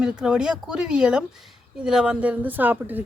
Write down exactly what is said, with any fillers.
இருக்கிறபடியாக குருவியலும் இதில் வந்து இருந்து சாப்பிட்டு